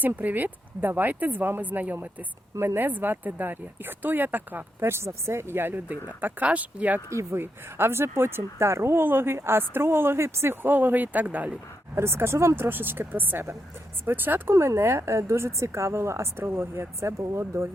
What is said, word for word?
Всім привіт! Давайте з вами знайомитись. Мене звати Дар'я. І хто я така? Перш за все, я людина. Така ж, як і ви. А вже потім тарологи, астрологи, психологи і так далі. Розкажу вам трошечки про себе. Спочатку мене дуже цікавила астрологія. Це було до